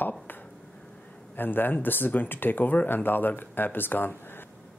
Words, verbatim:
up, and then this is going to take over and the other app is gone.